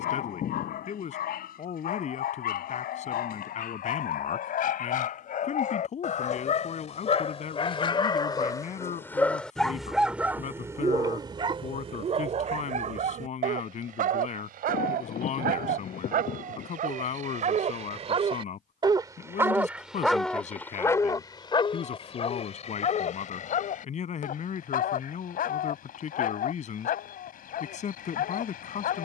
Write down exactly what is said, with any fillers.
steadily. It was already up to the back settlement Alabama mark, and couldn't be told from the editorial output of that region either by matter or flavor. About the third or fourth or fifth time that we swung out into the glare, it was along there somewhere, a couple of hours or so after sunup. It wasn't as pleasant as it had been. He was a flawless wife and mother, and yet I had married her for no other particular reasons, except that by the custom